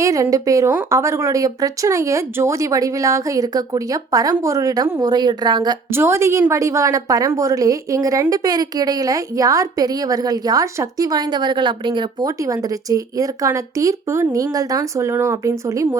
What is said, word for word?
ரெண்டு பேரும் அவர்களுடைய பிரச்சனையை ஜோதி வடிவிலாக இருக்கக்கூடிய பரம்பொருளிடம் முறையிடுறாங்க. ஜோதியின் வடிவான பரம்பொருளே, எங்க ரெண்டு பேருக்கு இடையில யார் பெரியவர்கள், யார் சக்தி வாய்ந்தவர்கள் அப்படிங்கிற போட்டி வந்துருச்சு, இதற்கான தீர்ப்பு நீங்கள் தான் சொல்லணும் அப்படின்னு சொல்லி